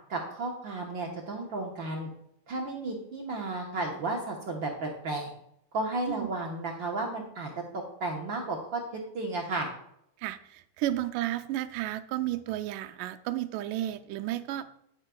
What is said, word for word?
กับข้อความเนี่ยจะต้องตรงกัน ถ้าไม่มีที่มาค่ะหรือว่าสับสนแบบแปลกๆก็ให้ระวังนะคะว่ามันอาจจะตกแต่งมากกว่าข้อเท็จจริงอะค่ะ ค่ะคือบางกราฟนะคะก็มีตัวอย่างอ่าก็มีตัวเลขหรือไม่ก็